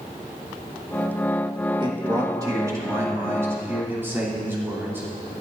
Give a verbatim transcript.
It brought tears to my eyes to hear him say these words.